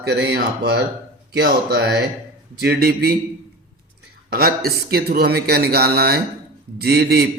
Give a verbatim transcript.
करें यहाँ पर क्या होता है जीडीपी, अगर इसके थ्रू हमें क्या निकालना है जीडीपी